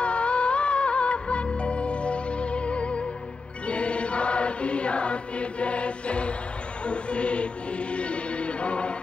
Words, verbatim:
ये वादियाँ के जैसे उसी की हो